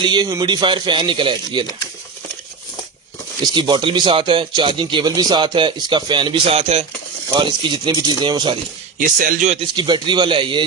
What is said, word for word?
ये humidifier fan निकला है, ये ले, इसकी बोतल भी साथ है, चार्जिंग केबल भी साथ है, इसका फैन भी साथ है और इसकी जितनी भी चीजें हैं वो सारी। ये सेल जो है इसकी बैटरी वाला है, ये